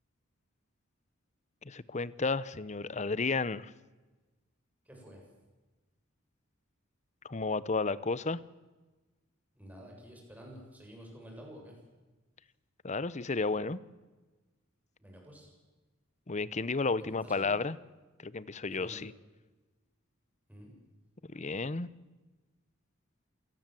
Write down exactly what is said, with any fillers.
¿Qué se cuenta, señor Adrián? ¿Qué fue? ¿Cómo va toda la cosa? Nada, aquí esperando. ¿Seguimos con el tabú o qué? Claro, sí sería bueno. Venga, pues. Muy bien, ¿quién dijo la ¿Quién última comienza? palabra? Creo que empiezo yo, Mm, sí. mm. Muy bien.